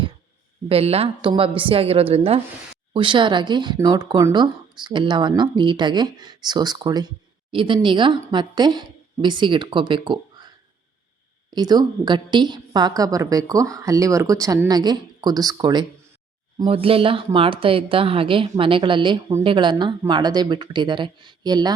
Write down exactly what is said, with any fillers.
ಬೆಲ್ಲ ತುಂಬ ಬಿಸಿಯಾಗಿರೋದ್ರಿಂದ ಹುಷಾರಾಗಿ ನೋಡಿಕೊಂಡು ಎಲ್ಲವನ್ನು ನೀಟಾಗಿ ಸೋಸ್ಕೊಳ್ಳಿ. ಇದನ್ನೀಗ ಮತ್ತೆ ಬಿಸಿಗಿಟ್ಕೋಬೇಕು. ಇದು ಗಟ್ಟಿ ಪಾಕ ಬರಬೇಕು, ಅಲ್ಲಿವರೆಗೂ ಚೆನ್ನಾಗಿ ಕುದಿಸ್ಕೊಳ್ಳಿ. ಮೊದಲೆಲ್ಲ ಮಾಡ್ತಾಯಿದ್ದ ಹಾಗೆ ಮನೆಗಳಲ್ಲಿ ಉಂಡೆಗಳನ್ನು ಮಾಡೋದೇ ಬಿಟ್ಬಿಟ್ಟಿದ್ದಾರೆ. ಎಲ್ಲ